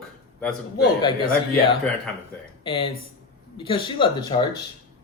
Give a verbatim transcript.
Woke, I guess. Yeah, that, yeah, yeah, that kind of thing. And because she led the charge,